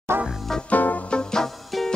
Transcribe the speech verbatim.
(no speech)